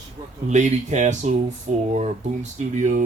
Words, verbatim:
She worked on Lady Castle for Boom Studios.